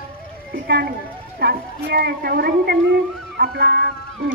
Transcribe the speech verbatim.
ठिकाणी शासकीय याच्यावरही त्यांनी आपला